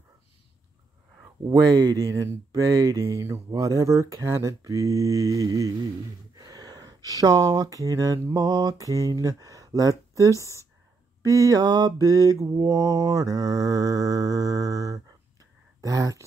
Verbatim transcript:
Waiting and baiting, whatever can it be? Shocking and mocking, let this be a big warner that